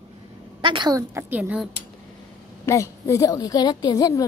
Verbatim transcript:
đắt hơn, đắt tiền hơn. Đây, giới thiệu cái cây đắt tiền nhất